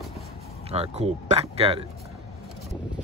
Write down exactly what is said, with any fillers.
All right, cool. Back at it.